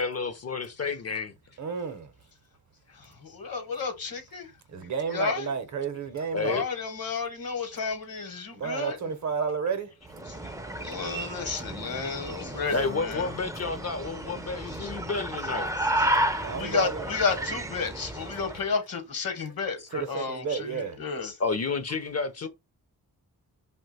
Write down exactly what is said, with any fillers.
that little Florida State game. Mm. What up, what up, chicken? It's game night tonight, crazy. It's game night. I already, I already know what time it is. Is you good? That twenty-five dollars ready? Man, listen, man. Ready, hey, what, man. what bet y'all got? What, what bet you, who you betting tonight? We got we got two bets, but we gonna pay up to the second bet. To the second um, bet, yeah. yeah. Oh, you and Chicken got two?